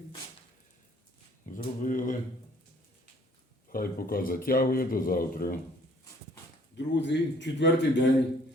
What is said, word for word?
зробили. Хай поки затягує до завтра. Друзі, четвертий день.